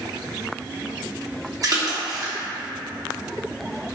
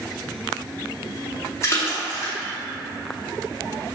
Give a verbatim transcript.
(no speech)